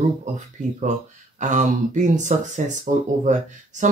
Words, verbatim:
group of people um, being successful over some